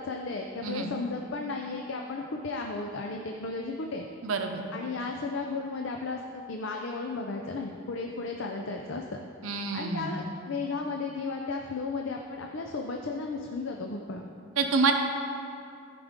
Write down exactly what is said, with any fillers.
चाललंय की आपल्याला हं. समजत पण नाहीये की आपण कुठे आहोत आणि टेक्नॉलॉजी कुठे आहे? बरोबर. आणि या सगळ्या मोडमध्ये आपलं असतं की मागे वळून बघायचं नाही. पुढे-पुढे चालत जायचं असतं. आणि त्या हं. वेगामध्ये किंवा त्या फ्लोमध्ये आपण आपल्या सोबतच्यांना विसरून जातो खूप वेळा. तर तुम्हा